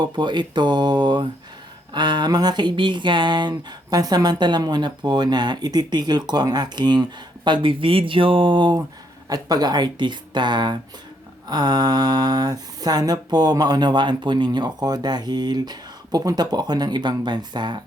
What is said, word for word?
po ito, uh, mga kaibigan, pansamantala muna po na ititigil ko ang aking pag-video at pag-aartista. Uh, sana po maunawaan po ninyo ako dahil pupunta po ako ng ibang bansa.